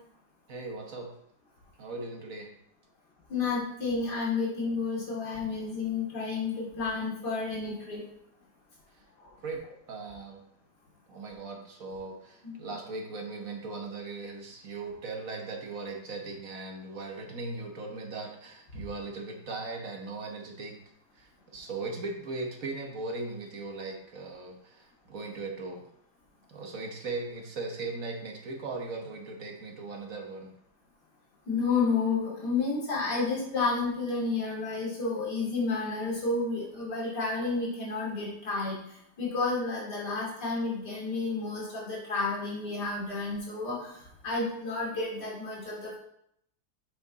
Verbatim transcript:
Hey, what's up? How are you doing today? Nothing. I'm getting bored, so I'm using trying to plan for any trip. Trip. Uh, oh my God. So last week when we went to another hills, you tell like that you are exciting, and while returning, you told me that you are a little bit tired and no energetic. So it's bit it's been a boring with you like uh, going to a tour. Uh, So it's like it's the same like next week, or you are going to take me to another one. No, no. Means I just planning to the nearby, so easy manner. So we, while traveling, we cannot get tired because the the last time it gave me most of the traveling we have done. So I did not get that much of the